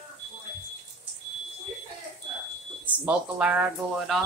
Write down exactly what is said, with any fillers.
Smoke alarm going off.